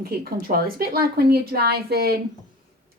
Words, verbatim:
keep control. It's a bit like when you're driving